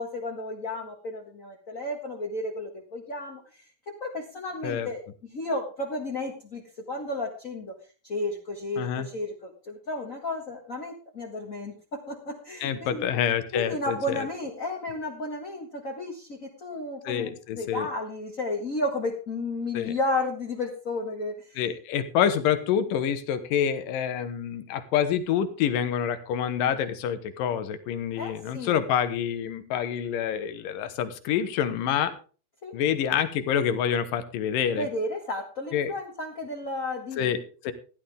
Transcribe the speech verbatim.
cose quando vogliamo, appena prendiamo il telefono, vedere quello che vogliamo. Che poi Certo. personalmente io proprio di Netflix quando lo accendo cerco, cerco, Ah-ah. cerco, cioè trovo una cosa, la metto, mi addormento. E pot Quindi eh, quindi un certo, certo. abboname eh, ma è un abbonamento, capisci, che tu Sì, sì, sì. regali, cioè io come Sì. miliardi di persone che Sì, e poi soprattutto visto che, ehm, a quasi tutti vengono raccomandate le solite cose, Eh quindi non solo sì. paghi paghi il il la subscription, ma Sì. vedi anche quello che vogliono farti vedere. Vedere, esatto, Che l'influenza anche del di sì, sì.